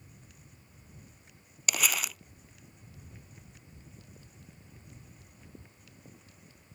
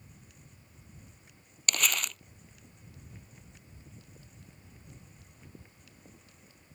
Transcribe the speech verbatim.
(no speech)